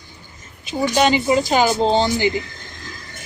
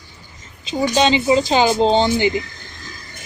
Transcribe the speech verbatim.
చూడడానికి కూడా చాలా బాగుంది ఇది.